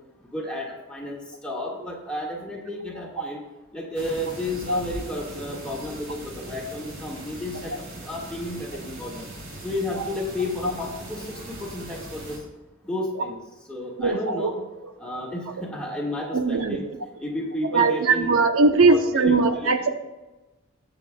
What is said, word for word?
good at finance talk, but I definitely get a point. Like uh, there's a very cor- uh, problem with the Coca-Cola electronics company. They set up a premium packaging order, so you have to like pay for a forty to sixty percent tax for this those things. So I Yes. don't know. Uh, if in my perspective, if we- people That have getting uh, increased some uh, tax. forty